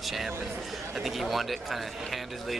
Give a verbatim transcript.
champ, and I think he won it kind of handedly.